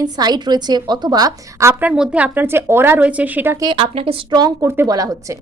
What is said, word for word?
Site রয়েছে অথবা আপনার মধ্যে আপনার যে অরা রয়েছে সেটাকে আপনাকে স্ট্রং করতে বলা হচ্ছে।